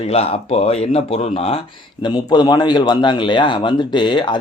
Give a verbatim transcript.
சரிங்களா? அப்போது என்ன பொருள்னா, இந்த முப்பது மாணவிகள் வந்தாங்க இல்லையா, வந்துட்டு